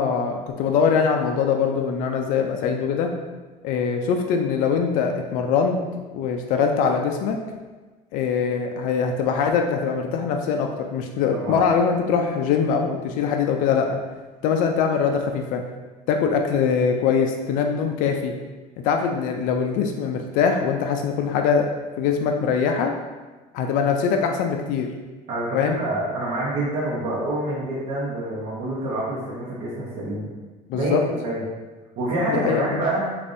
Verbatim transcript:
كنت بدور يعني على الموضوع ده برضو ان انا ازاي ابقى سعيد وكده. آه، شفت ان لو انت اتمرنت واشتغلت على جسمك، آه، هي- هتبقى حياتك هتبقى مرتاح نفسيا اكتر. مش تتمرن على ان انت تروح جيم او تشيل حديد او كده، لا. انت مثلا تعمل رياضه خفيفه، تاكل اكل كويس، تنام نوم كافي. انت عارف ان لو الجسم مرتاح وانت حاسس ان كل حاجه في جسمك مريحه، هتبقى نفسيتك احسن بكتير. على فكرة فاهم؟ أنا معاك جدا وبؤمن جدا بمقولة العقل السليم في الجسم السليم. مية في بالظبط. المية. وفي دي حاجة كمان حقيقه. بقى